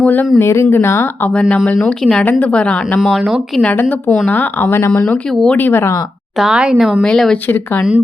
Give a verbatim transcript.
மூலம் நெருங்கினா அவன் நம்மளை நோக்கி நடந்து வரான், நம்ம அவள் நோக்கி நடந்து போனா அவன் நம்மளை நோக்கி ஓடி வரான். தாய் நம்ம மேல வச்சிருக்க அன்பு